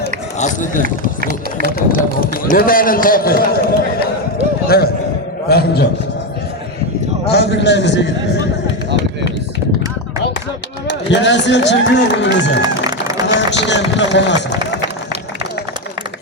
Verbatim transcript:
Neden tabi? Evet. Bakınca. Fabriklerinize gitti. Genel çekiyor bu bize. Bana bir şey yapmak olmaz.